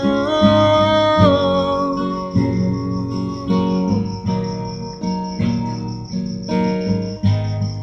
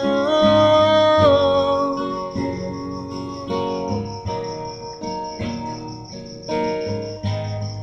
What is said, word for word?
(no speech)